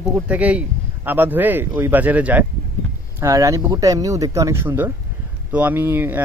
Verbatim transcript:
পুকুর থেকেই আবাদ হয়ে ওই বাজারে যায়। আর রানী পুকুরটা এমনিও দেখতে অনেক সুন্দর। তো আমি